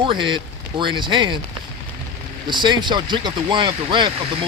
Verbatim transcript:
forehead or in his hand, the same shall drink of the wine of the wrath of the Most